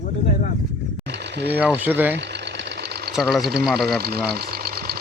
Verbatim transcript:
हे औषध आहे सगळ्यासाठी मारायचं आपल्याला आज.